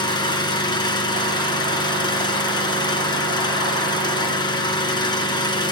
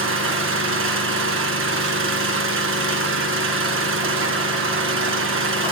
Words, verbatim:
(no speech)